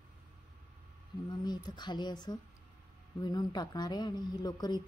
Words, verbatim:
आणि मग मी इथं खाली असं विणून टाकणार आहे आणि ही लोकर इथे